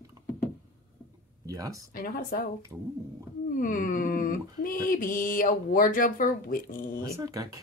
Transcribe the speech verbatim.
Yes? I know how to sew. Ooh. Hmm. Ooh. Maybe a wardrobe for Whitney. What's that guy?